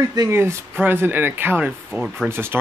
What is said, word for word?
Everything is present and accounted for, Princess Dark.